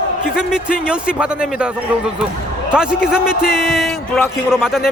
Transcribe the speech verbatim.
기습 미팅 역시 받아냅니다. 송정훈 선수. 다시 기습 미팅 블로킹으로 맞아냅니다.